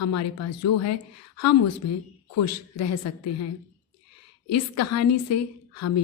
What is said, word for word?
हमारे पास जो है हम उसमें खुश रह सकते हैं। इस कहानी से हमें